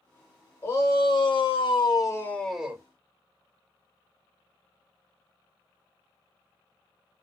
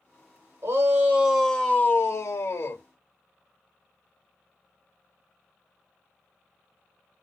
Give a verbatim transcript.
(no speech)